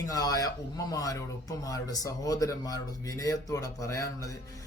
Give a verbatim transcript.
ായ ഉമ്മമാരോട് ഉപ്പമാരോട് സഹോദരന്മാരോട് വിനയത്തോടെ പറയാനുള്ളത്,